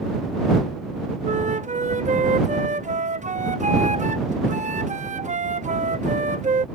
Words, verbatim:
(no speech)